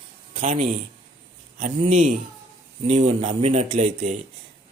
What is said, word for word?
కానీ అన్నీ నీవు నమ్మినట్లయితే